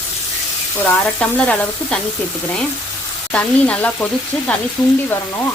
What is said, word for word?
ஒரு அரை டம்ளர் அளவுக்கு தண்ணி சேர்த்துக்கிறேன். தண்ணி நல்லா கொதித்து தண்ணி சுண்டி வரணும்.